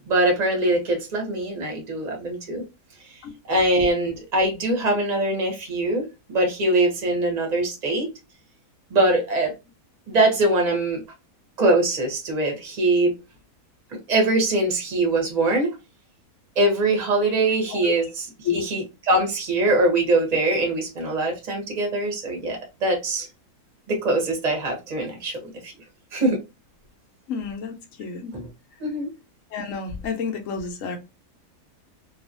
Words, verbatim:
But apparently the kids love me and I do love them too. And I do have another nephew, but he lives in another state. But uh, that's the one I'm closest with. He, ever since he was born, every holiday he is he, he comes here or we go there and we spend a lot of time together. So yeah, that's the closest I have to an actual nephew. Hmm, that's cute. Mhm. Yeah, no, I think the closest are